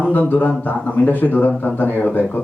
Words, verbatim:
ನಮ್ದೊಂದು ದುರಂತ, ನಮ್ಮ ಇಂಡಸ್ಟ್ರಿ ದುರಂತ ಅಂತಾನೆ ಹೇಳ್ಬೇಕು.